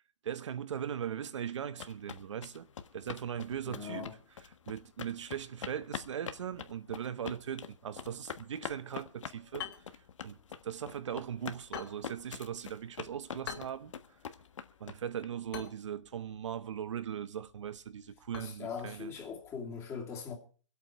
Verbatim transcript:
Der ist kein guter Villain, weil wir wissen eigentlich gar nichts von dem, so, weißt du? Der ist einfach nur ein böser ja. Typ mit, mit schlechten Verhältnissen Eltern und der will einfach alle töten. Also das ist wirklich seine Charaktertiefe und das suffert er auch im Buch so. Also ist jetzt nicht so, dass sie da wirklich was ausgelassen haben. Man erfährt halt nur so diese Tom Marvolo Riddle Sachen, weißt du, diese coolen... Ja, das finde ich auch komisch, dass man